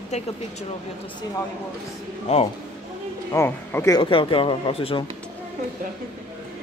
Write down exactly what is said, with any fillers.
Take a picture of you to see how it works. Oh. Oh, okay, okay, okay, I'll, I'll see you soon.